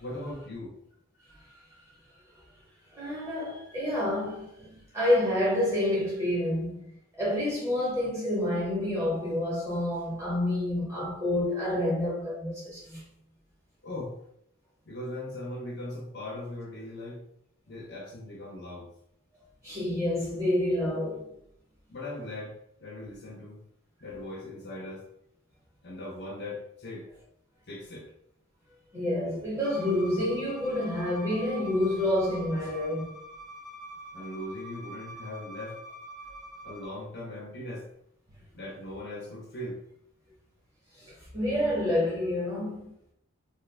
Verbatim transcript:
What about you? And uh, yeah, I had the same experience. Every small things remind me of you, a song, a meme, a quote, a random conversation. Oh, because when someone becomes a part of your daily life, their absence becomes loud. Yes, very loud. But I'm glad that we listen to that voice inside us and the one that said, fix it. Yes, because losing you would have been a huge loss in my life. And losing you wouldn't have left a long term emptiness that no one else could fill. We are lucky, you know.